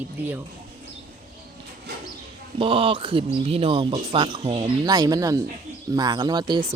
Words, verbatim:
เดียวบ่ขึ้นพี่น้องบักฟักหอมในมันนั่นหมากันว่าเต